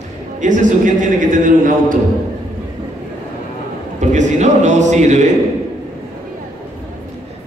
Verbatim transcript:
¿Y es eso? ¿Quién tiene que tener un auto? Porque si no, no sirve.